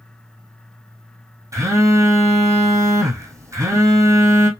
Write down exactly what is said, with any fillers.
Hmm. Hmm.